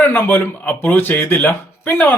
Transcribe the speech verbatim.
എണ്ണം പോലും അപ്രൂവ് ചെയ്തില്ല. പിന്നെ